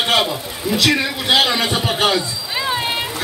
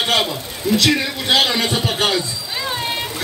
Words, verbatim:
kama nchini huku tayari wanachapa kazi.